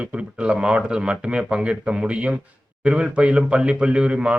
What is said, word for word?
குறிப்பிட்டுள்ள மாவட்டத்தில் மட்டுமே பங்கேற்க முடியும். பிரிவில் பயிலும் பள்ளி கல்லூரி மாணவர்கள்